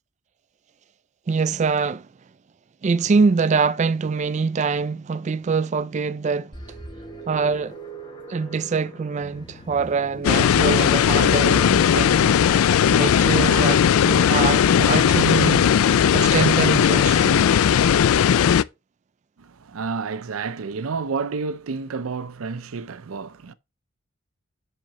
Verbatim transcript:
Yes, uh, it seems that happened to many times. People forget that uh, a disagreement or a natural happen mistakes are actually strengthen relationship. Ah, exactly. You know, what do you think about friendship at work? Yeah.